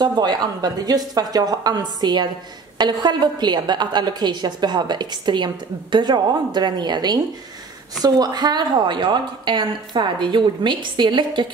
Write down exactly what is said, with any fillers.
vad jag använder, just för att jag anser, eller själv upplever att Alocasias behöver extremt bra dränering. Så här har jag en färdig jordmix. Det är läcker